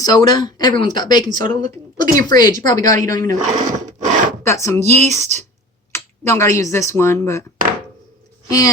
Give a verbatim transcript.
soda. Everyone's got baking soda. Look, look in your fridge. You probably got it. You don't even know. Got some yeast. Don't got to use this one, but... And